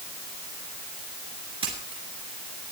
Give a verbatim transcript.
(no speech)